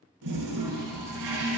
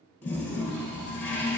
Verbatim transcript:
(no speech)